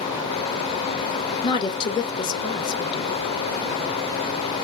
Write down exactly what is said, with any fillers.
Not if to whip this glass would do.